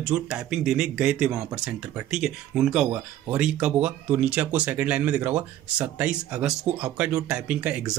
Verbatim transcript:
जो टाइपिंग देने गए थे वहाँ पर सेंटर पर, ठीक है, उनका होगा। और ये कब होगा, तो नीचे आपको सेकंड लाइन में दिख रहा होगा सत्ताईस अगस्त को आपका जो टाइपिंग का एग्जाम